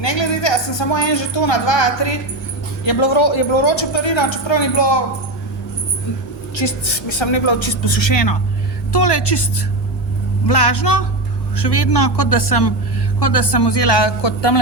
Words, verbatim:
Ne gledajte, jaz sem samo en žeton, dva, tri, je bilo, vro, je bilo vroče operirano, čeprav ni bilo čist, mislim, ni bilo čist posušeno. Tole je čist vlažno, še vedno, kot da sem, kot da sem vzela kot tamle